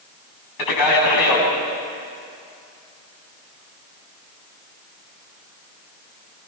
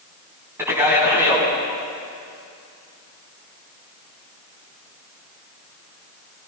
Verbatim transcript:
Ketika yang beliau